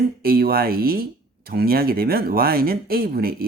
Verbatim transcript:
에이와이 정리하게 되면 y는 a분의